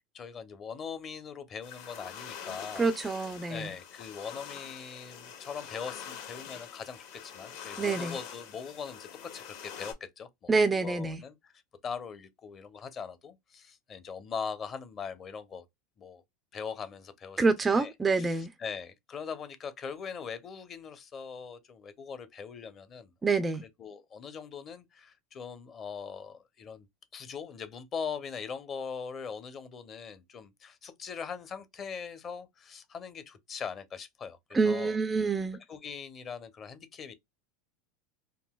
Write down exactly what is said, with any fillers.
저희가 인제 원어민으로 배우는 건 아니니까 그렇죠. 네. 예 그 원어민처럼 배웠으 배우면은 가장 좋겠지만 저희 네네. 모국어도 모국어는 인제 똑같이 그렇게 배웠겠죠. 뭐 네네네네. 모국어는 뭐 따로 읽고 이런 거 하지 않아도 예 인제 엄마가 하는 말 뭐 이런 거 뭐 배워가면서 배웠을 그렇죠. 텐데 네네. 예 그러다 보니까 결국에는 외국인으로서 좀 외국어를 배우려면은 네네. 그래도 어느 정도는 좀 어 이런 구조 인제 문법이나 이런 거를 어느 정도는 좀 숙지를 한 상태에서 하는 게 좋지 않을까 싶어요. 그래서 음. 외국인이라는 그런 핸디캡이